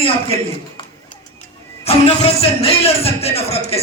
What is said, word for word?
आपके लिए हम नफरत से नहीं लड़ सकते, नफरत के